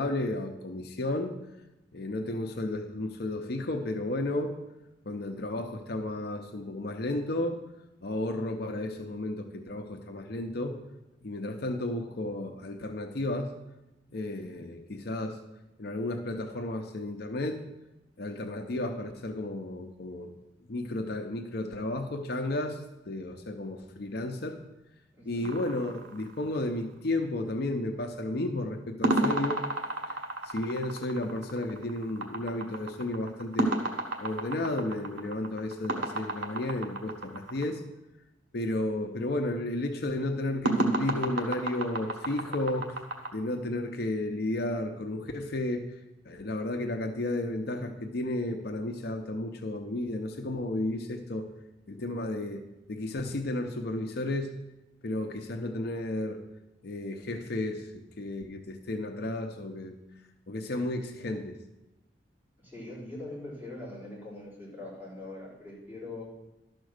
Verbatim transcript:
a comisión, eh, no tengo un sueldo, un sueldo fijo, pero bueno, cuando el trabajo está más, un poco más lento, ahorro para esos momentos que el trabajo está más lento y mientras tanto busco alternativas, eh, quizás en algunas plataformas en internet, alternativas para hacer como, como micro, micro trabajos, changas, de, o sea, como freelancer. Y bueno, dispongo de mi tiempo, también me pasa lo mismo respecto al sueño. Si bien soy una persona que tiene un, un hábito de sueño bastante ordenado, me, me levanto a veces a las seis de la mañana y me acuesto a las diez, pero, pero bueno, el, el hecho de no tener que cumplir un horario fijo, de no tener que lidiar con un jefe, la verdad que la cantidad de ventajas que tiene para mí se adapta mucho a mi vida. No sé cómo vivís esto, el tema de, de quizás sí tener supervisores, pero quizás no tener eh, jefes que, que te estén atrás o que, o que sean muy exigentes. Sí, yo, yo también prefiero la manera en cómo estoy trabajando ahora. Prefiero